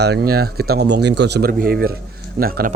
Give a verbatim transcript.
Hanya kita ngomongin consumer behavior. Nah, kenapa